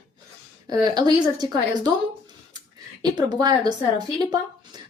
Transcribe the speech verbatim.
Елоїза втікає з дому і прибуває до сера Філіпа,